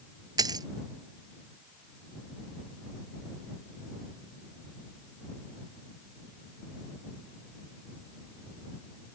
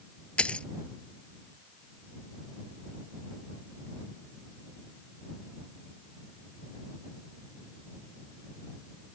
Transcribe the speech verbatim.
(no speech)